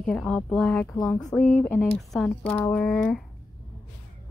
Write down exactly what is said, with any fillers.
Get it all black long sleeve and a sunflower